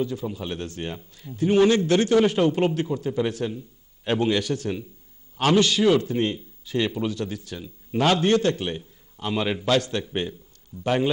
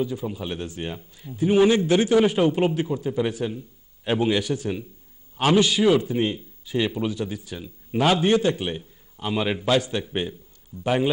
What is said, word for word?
from Khaleda Zia. তিনি অনেক দেরিতে হলে সেটা উপলব্ধি করতে পেরেছেন এবং এসেছেন। আমি শিওর তিনি সেই অ্যাপোলজিটা দিচ্ছেন। না দিয়ে থাকলে আমার অ্যাডভাইস থাকবে বাংলা